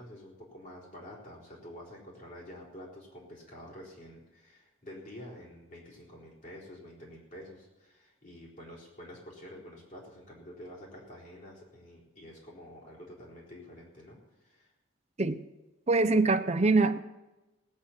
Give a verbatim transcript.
es un poco más barata, o sea, tú vas a encontrar allá platos con pescado recién del día en veinticinco mil pesos, veinte mil pesos y buenos, buenas porciones, buenos platos. En cambio, tú te vas a Cartagena y, y es como algo totalmente diferente, ¿no? Sí, pues en Cartagena.